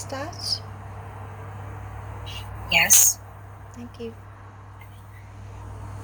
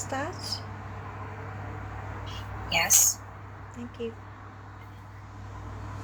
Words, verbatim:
That? Yes. Thank you.